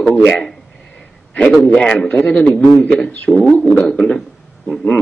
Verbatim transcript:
con gà, hãy con gà mà thấy nó đi bươi cái đó suốt cuộc đời của nó.